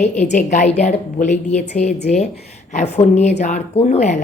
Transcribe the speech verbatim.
এই যে গাইডার বলে দিয়েছে যে ফোন নিয়ে যাওয়ার কোনো